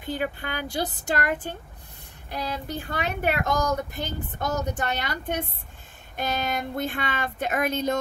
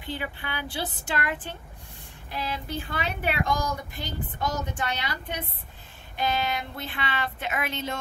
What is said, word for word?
Peter Pan, just starting. And um, behind there, all the pinks, all the dianthus. Um, we have the early